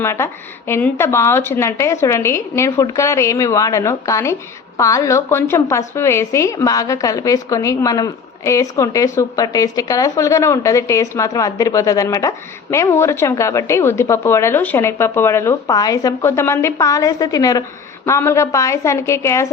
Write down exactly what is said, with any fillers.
అన్నమాట. ఎంత బాగా వచ్చిందంటే చూడండి, నేను ఫుడ్ కలర్ ఏమి వాడను, కానీ పాల్లో కొంచెం పసుపు వేసి బాగా కలిపేసుకొని మనం వేసుకుంటే సూపర్ టేస్టీ కలర్ఫుల్గానే ఉంటుంది. టేస్ట్ మాత్రం అద్దరిపోతుంది అనమాట. మేము ఊరొచ్చాం కాబట్టి ఉద్దిపప్పు వడలు, శనగపప్పు వడలు, పాయసం. కొంతమంది పాలేస్తే తినరు, మామూలుగా పాయసానికి కేసరి